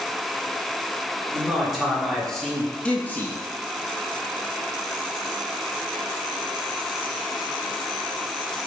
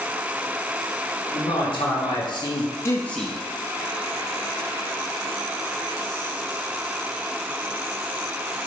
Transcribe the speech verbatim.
Not a time I have seen Dipsy.